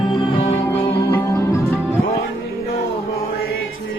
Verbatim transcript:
(no speech)